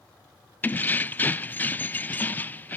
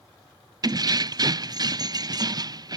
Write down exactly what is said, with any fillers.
(no speech)